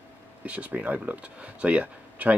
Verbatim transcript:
it's just been overlooked. So yeah, change